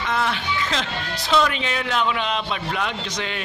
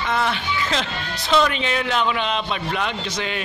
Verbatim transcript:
Ah, sorry, ngayon lang ako nakapag-vlog kasi